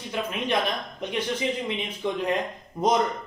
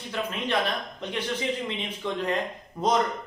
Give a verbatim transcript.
की तरफ नहीं जाना, बल्कि एसोसिएटिव मीनिंग्स को जो है वो